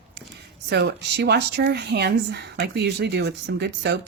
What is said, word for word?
So she washed her hands like we usually do with some good soap